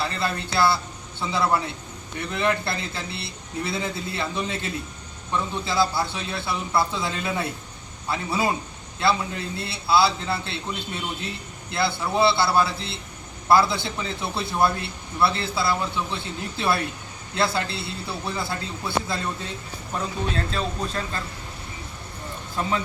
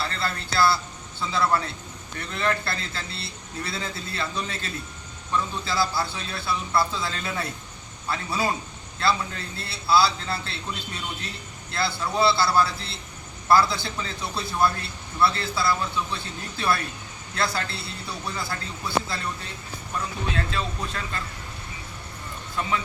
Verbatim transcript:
धानेरावीच्या संदर्भाने वेगवेगळ्या ठिकाणी त्यांनी निवेदनं दिली, आंदोलने केली, परंतु त्याला फारसं यश अजून प्राप्त झालेलं नाही आणि म्हणून या मंडळींनी आज दिनांक एकोणीस मे रोजी या सर्व कारभाराची पारदर्शकपणे चौकशी व्हावी, विभागीय स्तरावर चौकशी नियुक्ती व्हावी यासाठी ही इथं उपोषणासाठी उपस्थित झाले होते. परंतु यांच्या उपोषण कर संबंध